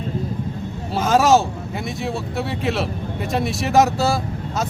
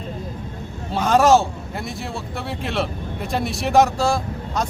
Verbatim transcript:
महाराव यांनी जे वक्तव्य केलं त्याच्या निषेधार्थ आज